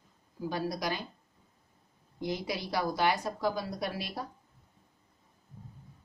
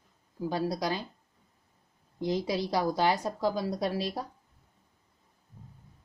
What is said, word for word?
बंद करें। यही तरीका होता है सबका बंद करने का।